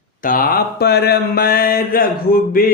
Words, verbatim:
तापर मैं रघुबीर